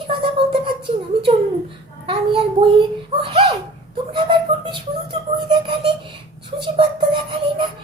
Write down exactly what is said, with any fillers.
কথা বলতে পারছি না, আমি চললুম। আমি আর বই, ও হ্যাঁ তোমরা আবার বলবে শুধু তো বই দেখালে, সূচিপত্র দেখালে না।